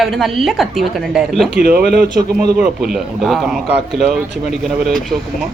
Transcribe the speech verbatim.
അവര് നല്ല കത്തി വെക്കണുണ്ടായിരുന്നു. കിലോ വില വെച്ച് നോക്കുമ്പോൾ അത് കുഴപ്പമില്ല. കാ കിലോ വെച്ച് മേടിക്കുന്ന വില വെച്ച് നോക്കുമ്പോൾ